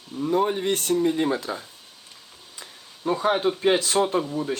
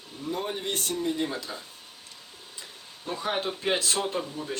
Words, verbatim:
ноль вісім міліметра. Ну хай тут п'ять соток буде.